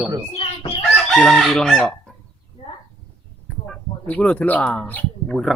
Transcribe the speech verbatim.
Kilang-kilang kok. Iku lho delok ah.